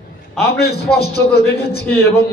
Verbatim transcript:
আমরা স্পষ্টত দেখেছি এবং